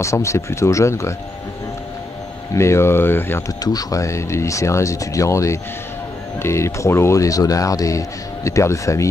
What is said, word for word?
Ensemble, c'est plutôt jeune, quoi. Mm-hmm. Mais il euh, y a un peu de tout, je crois. Des lycéens, des étudiants, des, des prolos, des zonards, des, des pères de famille.